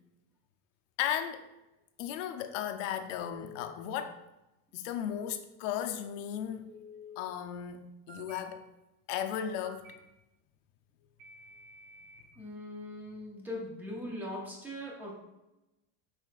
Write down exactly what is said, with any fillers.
And you know th- uh, that um, uh, what is the most cursed meme um, you have ever loved? Mm, the blue lobster or